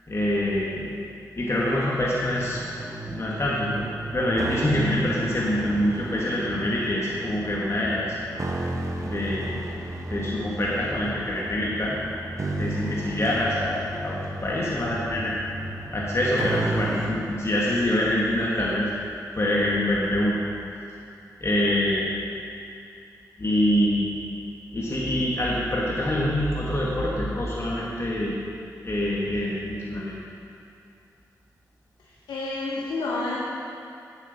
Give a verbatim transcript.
Eh, y creo que en otros países no es, no es tanto. Bueno, ellos dicen que tienen presencia en muchos países de Latinoamérica y es como que una de las de, de sus ofertas con las que quieren brincar. Es decir, que si viajas a, a otros países vas a tener acceso, pero bueno, si haces el llevar el vino tal vez puede ver uno. Eh, y, y si practicas algún otro deporte o solamente eh,